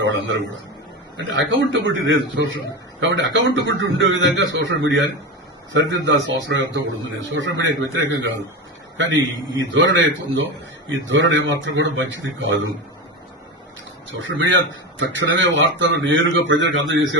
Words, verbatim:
వాళ్ళందరూ కూడా అంటే అకౌంటబిలిటీ లేదు సోషల్ కాబట్టి అకౌంటబిలిటీ ఉండే విధంగా సోషల్ మీడియాని సరిదిద్దాల్సిన అవసరం ఎంతో కూడా ఉంది. నేను సోషల్ మీడియాకి వ్యతిరేకం కాదు, కానీ ఈ ధోరణి అవుతుందో ఈ ధోరణి మాత్రం కూడా మంచిది కాదు. సోషల్ మీడియా తక్షణమే వార్తలు నేరుగా ప్రజలకు అందజేసే